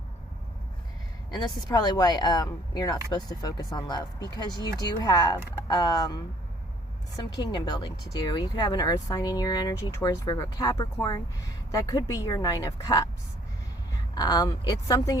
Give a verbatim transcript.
And this is probably why um, you're not supposed to focus on love, because you do have um, some kingdom building to do. You could have an earth sign in your energy, Taurus, Virgo, Capricorn. That could be your Nine of Cups. Um, it's something